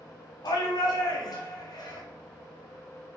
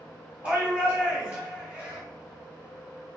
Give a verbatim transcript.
Are you ready?